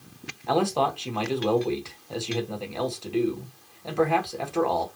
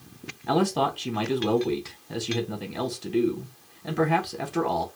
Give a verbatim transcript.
Alice thought she might as well wait, as she had nothing else to do, and perhaps, after all,